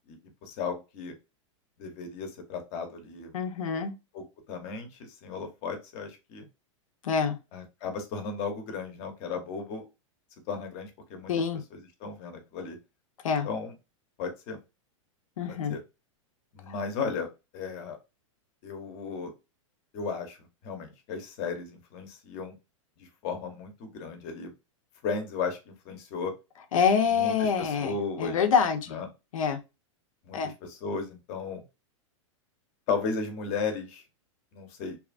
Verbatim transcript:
e e por ser algo que deveria ser tratado ali Uhum. ocultamente, sem holofotes, eu acho que É. acaba se tornando algo grande, né, o que era bobo se torna grande, porque muitas Sim. pessoas estão vendo aquilo ali. É. Então, pode ser, pode Uhum. ser. Mas olha, eh, eu eu acho realmente que as séries influenciam de forma muito grande ali. Friends eu acho que influenciou muitas É, é pessoas, verdade. né, É, muitas é. pessoas, então talvez as mulheres, não sei